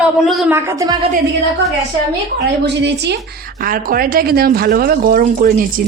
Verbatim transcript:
লবণ হলুদ মাখাতে মাখাতে এদিকে দেখো গ্যাসে আমি কড়াই বসিয়ে দিয়েছি আর কড়াইটা কিন্তু আমি ভালোভাবে গরম করে নিয়েছি।